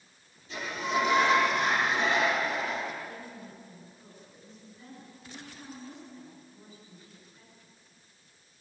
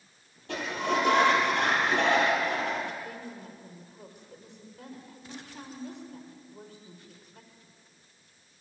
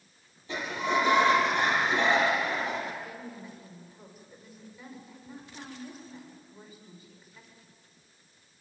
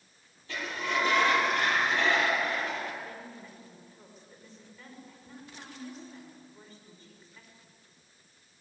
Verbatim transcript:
James met them in hopes that this event had not found Miss Bennet worse than she expected.